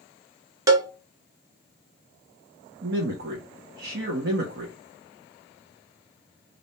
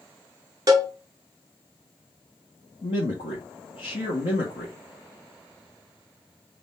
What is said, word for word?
Mimicry, sheer mimicry.